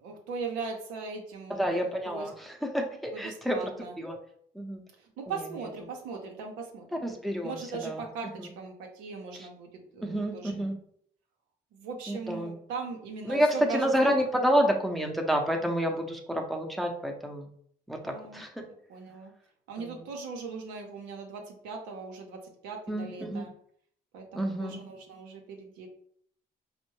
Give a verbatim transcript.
Кто является этим, Да, я кого поняла, что я бесплатно. протупила. Мгм. Ну, Не, посмотрим, нету. посмотрим, там Да, посмотрим. Может, разберемся, даже по да. Мгм. карточкам "Ипатия" можно будет, э, Мгм, тоже. мгм. В общем, М-да. там Ну, именно я, всё кстати, на кажется заграник подала документы, да, поэтому я буду скоро получать, поэтому вот так вот. А, я поняла. А мне тут Вот. тоже уже нужно его, у меня на двадцать пятого, уже двадцать пятый до М, мгм. лета, поэтому Мгм. тоже нужно уже впереди.